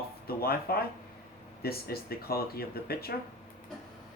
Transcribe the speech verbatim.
off the Wi-Fi. This is the quality of the picture.